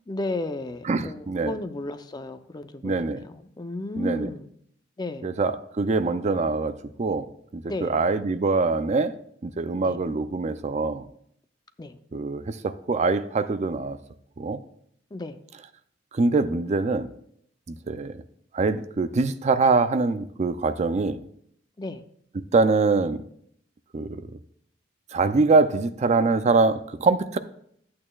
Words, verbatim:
네. 어 네. 그거는 몰랐어요. 그런 줄 네네. 몰랐네요. 네네. 음. 네. 그래서 그게 먼저 나와 가지고 인제 그 네. 아이리버 안에 인제 네. 음악을 녹음해서 네. 그 했었고 아이파드도 나왔었고. 네. 근데 문제는 인제 아이 그 디지털화하는 그 과정이 네. 일단은 그 자기가 디지털화하는 사람 그 컴퓨터